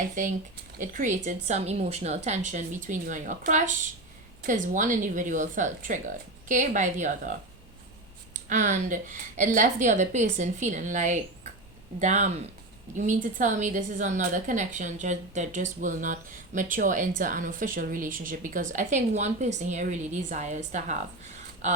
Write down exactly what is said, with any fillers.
I think it created some emotional tension between you and your crush because one individual felt triggered, okay, by the other. And it left the other person feeling like, damn, you mean to tell me this is another connection just, that just will not mature into an official relationship? Because I think one person here really desires to have